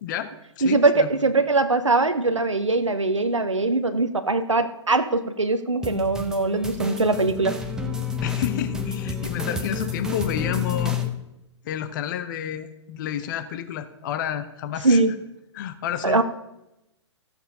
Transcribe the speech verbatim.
¿Ya? Y Sí, siempre que, siempre. siempre que la pasaban, yo la veía y la veía y la veía y mis, mis papás estaban hartos porque ellos como que no, no les gustó mucho la película. Y pensar que en ese tiempo veíamos en los canales de televisión las películas, ahora jamás. Sí. Ahora son...